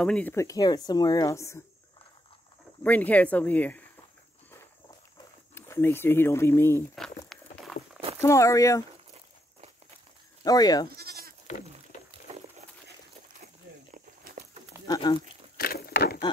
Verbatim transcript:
We need to put carrots somewhere else. Bring the carrots over here. Make sure he don't be mean. Come on, Oreo. Oreo. Uh-uh.